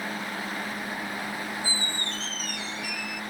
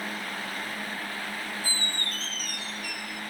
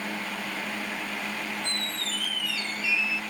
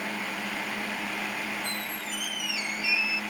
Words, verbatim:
(no speech)